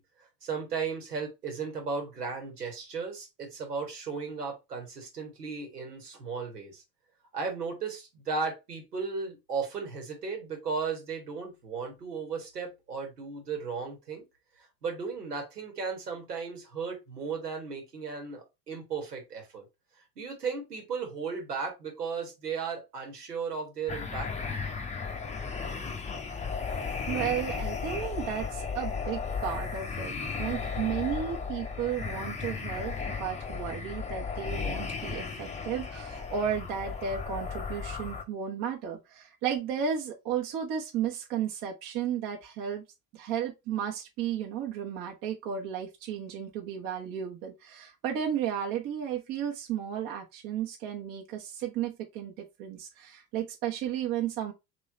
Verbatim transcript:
Sometimes help isn't about grand gestures, it's about showing up consistently in small ways. I've noticed that people often hesitate because they don't want to overstep or do the wrong thing, but doing nothing can sometimes hurt more than making an imperfect effort. Do you think people hold back because they are unsure of their impact? Well, I think that's a big part of it. Like many people want to help but worry that they won't be effective or that their contribution won't matter. Like there's also this misconception that helps help must be, you know, dramatic or life changing to be valuable. But in reality, I feel small actions can make a significant difference. Like especially when some